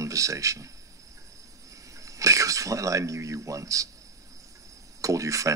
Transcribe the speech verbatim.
conversation. Because while I knew you once, called you friend,